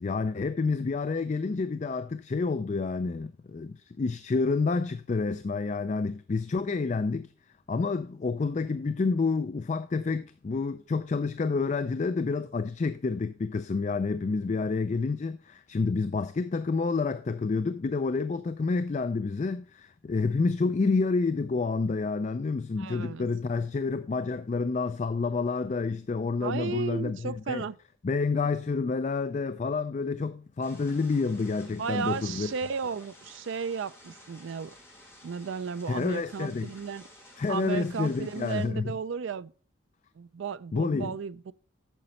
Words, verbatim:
Yani hepimiz bir araya gelince bir de artık şey oldu yani. e, iş çığırından çıktı resmen yani hani biz çok eğlendik ama okuldaki bütün bu ufak tefek bu çok çalışkan öğrencileri de biraz acı çektirdik bir kısım yani hepimiz bir araya gelince. Şimdi biz basket takımı olarak takılıyorduk bir de voleybol takımı eklendi bize. E, Hepimiz çok iri yarıydık o anda yani anlıyor musun? Çocukları Evet. ters çevirip bacaklarından sallamalar da işte oralarına Ay buralarına çok be, be, fena. Bengay sürmelerde falan böyle çok fantezili bir yıldı gerçekten Bayağı dokuz ve şey olmuş, şey yapmışsınız ya. Ne derler bu terör Amerikan estirdik. filmler, Terör Amerikan estirdik filmlerinde de yani. olur ya, ba, bu, Bully. volley,